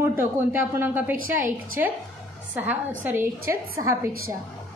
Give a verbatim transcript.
मोठं कोणत्या अपूर्णांकापेक्षा एक छेद सहा सॉरी एक छेद सहा पेक्षा